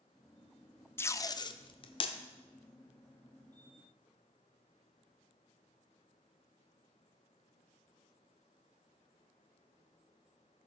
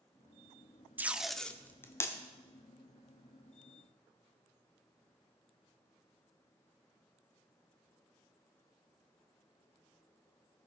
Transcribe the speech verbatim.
(no speech)